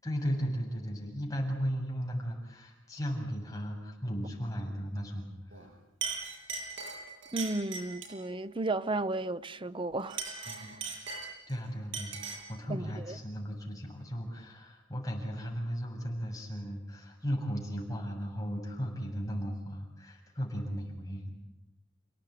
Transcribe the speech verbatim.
对对对对对对对，一般都会用那个酱给它卤出来的那种。哇，嗯，对，猪脚饭我也有吃过，嗯，对啊对啊对啊，我特别爱感觉吃那个猪脚，就我感觉它那个肉真的是入口即化，然后特别的嫩滑，特别的美味。